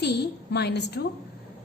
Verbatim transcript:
c minus two